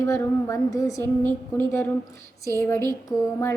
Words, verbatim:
இவரும் வந்து சென்னி குனிதரும் சேவடி கோமள